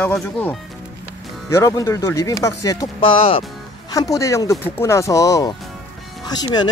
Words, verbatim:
그래가지고 여러분들도 리빙박스에 톱밥 한 포대 정도 붓고 나서 하시면은